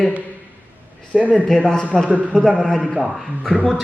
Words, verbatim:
세멘트에다 아스팔트 포장을 하니까 음. 그리고